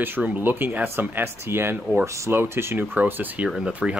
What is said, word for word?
This room looking at some S T N or slow tissue necrosis here in the three hundred